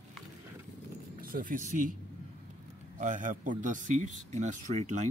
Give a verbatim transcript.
So if you see, I have put the seeds in a straight line.